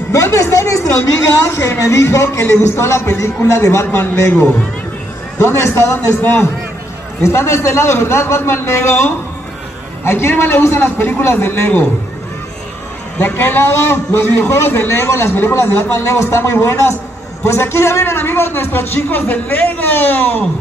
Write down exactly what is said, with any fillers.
¿Dónde está nuestra amiga que me dijo que le gustó la película de Batman Lego? ¿Dónde está? ¿Dónde está? Están de este lado, ¿verdad? Batman Lego. ¿A quién más le gustan las películas de Lego? De aquel lado, los videojuegos de Lego, las películas de Batman Lego están muy buenas. Pues aquí ya vienen, amigos, nuestros chicos de Lego.